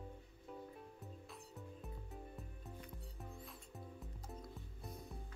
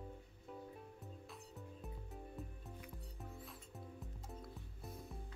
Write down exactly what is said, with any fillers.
(no speech)